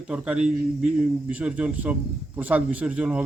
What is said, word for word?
তরকারি বিসর্জন সব প্রসাদ বিসর্জন হবে।